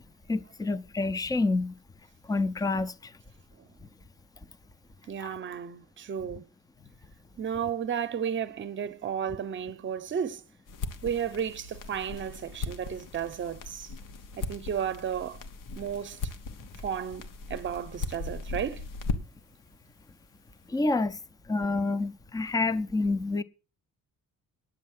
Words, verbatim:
It's refreshing contrast. Yeah, man, true. Now that we have ended all the main courses, we have reached the final section that is desserts. I think you are the most fond about this desserts, right? Yes, um, I have been waiting